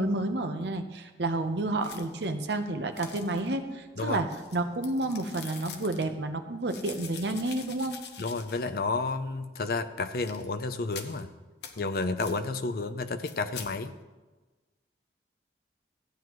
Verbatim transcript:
mới mở như này là hầu như họ đều chuyển sang thể loại cà phê máy hết. Chắc là nó cũng một phần là nó vừa đẹp mà nó cũng vừa tiện về nhanh hết, đúng không? Đúng rồi, với lại nó thật ra cà phê nó uống theo xu hướng mà. Nhiều người người ta uống theo xu hướng, người ta thích cà phê máy.